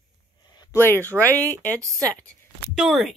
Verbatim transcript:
Blaze ready and set. Three,